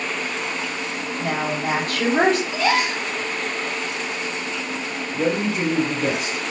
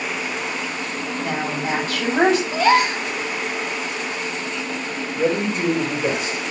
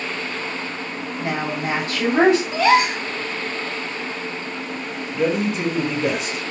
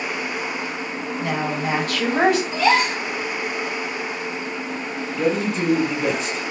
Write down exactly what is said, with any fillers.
Now that's your verse. What do we do with the dust?